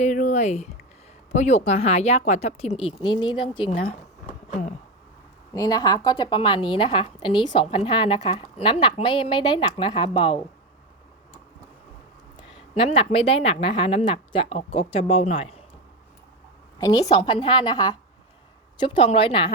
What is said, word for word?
เรื่อยๆเพราะหยกอะหายากกว่าทับทิมอีกนี่นี่เรื่องจริงนะอืมนี่นะคะก็จะประมาณนี้นะคะอันนี้ สองพันห้าร้อย นะคะน้ำหนักไม่ไม่ได้หนักนะคะเบาน้ำหนักไม่ได้หนักนะคะน้ำหนักจะออกออกจะเบาหน่อยอันนี้ สองพันห้าร้อย นะคะชุบทองร้อยหนา